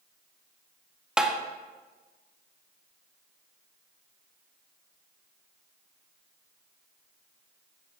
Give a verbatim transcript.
(no speech)